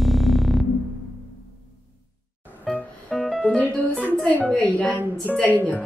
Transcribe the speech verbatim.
오늘도 상처에 보며 일한 직장인 여러분,